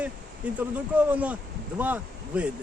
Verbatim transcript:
Інтродуковано два види.